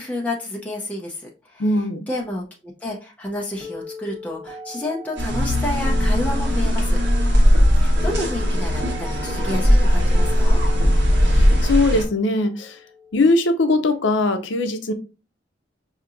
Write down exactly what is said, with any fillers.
風が続けやすいです。うん。テーマを決めて話す日を作ると、自然と楽しさや会話も増えます。どんな雰囲気ならみんなで続けやすいと感じますか？そうですね。夕食後とか休日